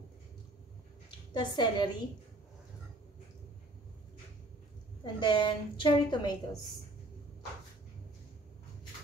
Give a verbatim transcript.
the celery, and then cherry tomatoes.